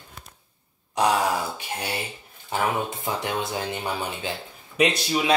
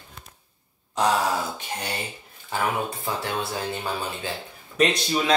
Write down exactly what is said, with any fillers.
Ah, okay. I don't know what the fuck that was. I need my money back. Bitch, you would not.